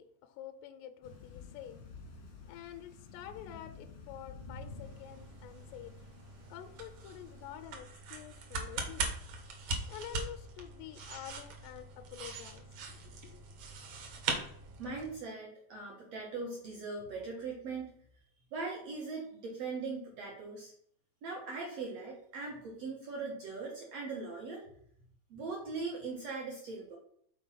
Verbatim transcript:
hoping it would be safe. And it started at it for five seconds and said, comfort food is not an excuse for laziness. And I understood the aloo and apologized. Mine said uh, potatoes deserve better treatment. Why is it defending potatoes? Now I feel like I'm cooking for a judge and a lawyer. Both live inside a steel book.